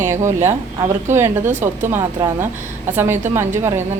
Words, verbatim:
സ്നേഹമില്ല, അവർക്ക് വേണ്ടത് സ്വത്ത് മാത്രമാണ്. ആ സമയത്ത് മഞ്ജു പറയുന്നുണ്ട്